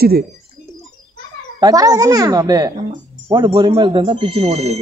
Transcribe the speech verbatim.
பிச்சுது அப்படியே ஓடு பொறுமையா இருந்தா பிச்சுன்னு ஓடுது.